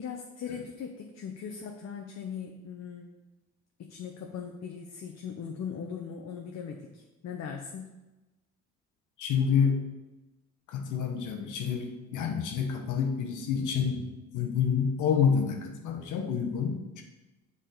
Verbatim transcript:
Biraz tereddüt ettik çünkü satranç hani hmm, içine kapanık birisi için uygun olur mu onu bilemedik. Ne dersin? Şimdi katılamayacağım. İçine, yani içine kapanık birisi için uygun olmadığına katılamayacağım. Uygun.